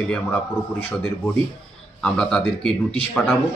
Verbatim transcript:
আমরা পুরো পরিষদের বডি আমরা তাদেরকে নোটিশ পাঠাবো।